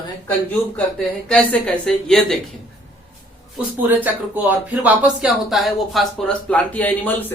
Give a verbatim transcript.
हैं, कंज्यूम करते हैं, कैसे कैसे ये देखें। उस पूरे चक्र को और फिर वापस क्या होता है, वो फास्फोरस प्लांट या एनिमल से